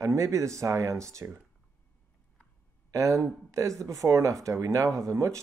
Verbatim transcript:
and maybe the cyans too. And there's the before and after. We now have a much